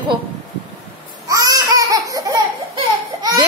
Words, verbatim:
देखो